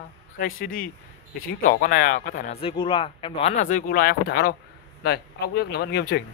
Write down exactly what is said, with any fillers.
khay xê đê. Thì chính kiểu con này là có thể là Zegula. Em đoán là Zegula, em không thả đâu. Đây, ốc yếc là vẫn nghiêm chỉnh.